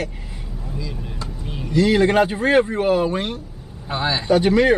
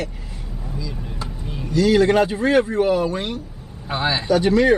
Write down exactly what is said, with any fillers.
He ain't looking out your rear view, uh, Wayne. Oh, yeah. Out your mirror.